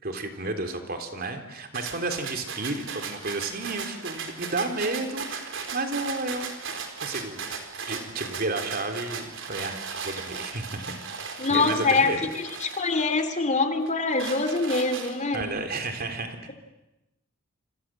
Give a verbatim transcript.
que eu fico, meu Deus, eu posso, né? Mas quando é assim de espírito, alguma coisa assim, eu fico, me dá medo, mas eu, eu consigo, tipo, virar a chave e falei, ah, vou dormir. Nossa, é aqui que a gente conhece um homem corajoso mesmo, né? Olha aí.